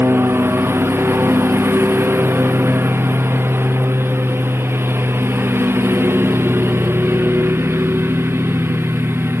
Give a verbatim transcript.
(no speech)